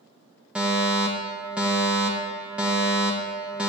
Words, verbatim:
(no speech)